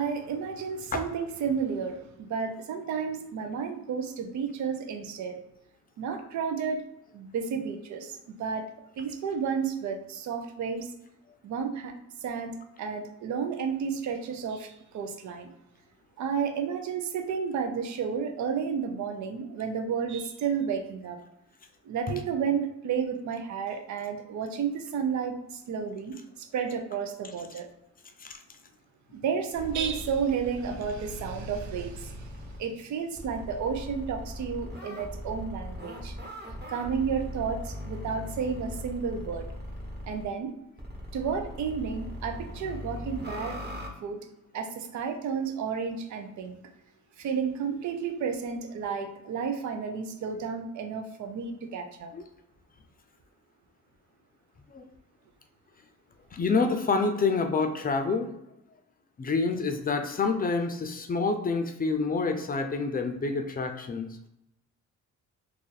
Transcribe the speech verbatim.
I imagine something similar, but sometimes my mind goes to beaches instead. Not crowded, busy beaches, but peaceful ones with soft waves, warm ha- sand, and long empty stretches of coastline. I imagine sitting by the shore early in the morning when the world is still waking up, letting the wind play with my hair and watching the sunlight slowly spread across the water. There's something so healing about the sound of waves. It feels like the ocean talks to you in its own language, calming your thoughts without saying a single word. And then, toward evening, I picture walking barefoot as the sky turns orange and pink, feeling completely present like life finally slowed down enough for me to catch up. You know, the funny thing about travel dreams is that sometimes the small things feel more exciting than big attractions.